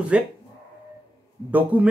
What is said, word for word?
যে ডকুমেন্ট